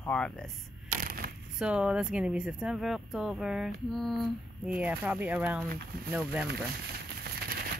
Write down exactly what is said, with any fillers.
harvest. So that's going to be September, October, hmm, yeah, probably around November.